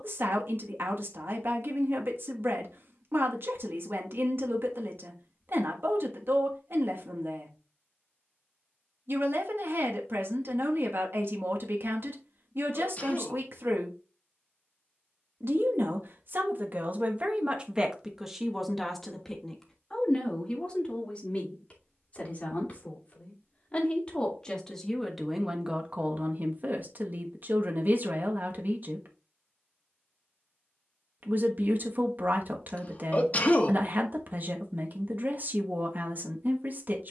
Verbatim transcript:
the sow into the outer sty by giving her bits of bread, while the Chatterleys went in to look at the litter. Then I bolted the door and left them there. You're eleven ahead at present, and only about eighty more to be counted. You're just going to squeak through. Do you know, some of the girls were very much vexed because she wasn't asked to the picnic. Oh no, he wasn't always meek, said his aunt thoughtfully, and he talked just as you were doing when God called on him first to lead the children of Israel out of Egypt. It was a beautiful, bright October day, and I had the pleasure of making the dress you wore, Alison, every stitch